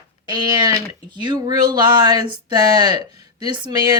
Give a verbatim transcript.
and you realize that this man